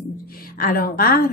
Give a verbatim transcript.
الان قهر